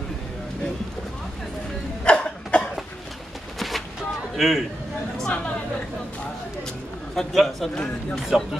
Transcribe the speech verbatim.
Eh. Ça, ça, ça, ils sortent tous